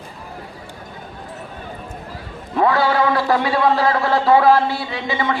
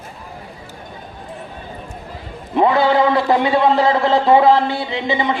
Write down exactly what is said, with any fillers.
మూడవ రౌండ్ తొమ్మిది వందల అడుగుల దూరాన్ని రెండు నిమిషాలు